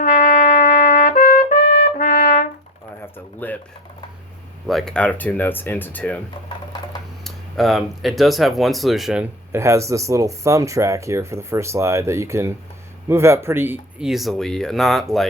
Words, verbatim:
I have to lip like out of tune notes into tune. Um, it does have one solution. It has this little thumb track here for the first slide that you can move out pretty easily, not like